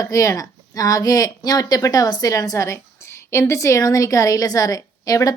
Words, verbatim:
ാണ് ആകെ ഞാൻ ഒറ്റപ്പെട്ട അവസ്ഥയിലാണ് സാറേ. എന്ത് ചെയ്യണമെന്ന് എനിക്കറിയില്ല സാറേ. എവിടെ